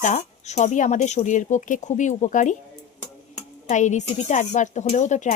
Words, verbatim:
তা সবই আমাদের শরীরের পক্ষে খুবই উপকারী। তাই এই রেসিপিটা একবার হলেও তো ট্রাই